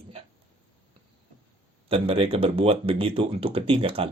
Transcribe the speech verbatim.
Dan mereka berbuat begitu untuk ketiga kali.